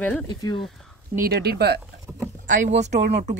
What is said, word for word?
well if you needed it, but I was told not to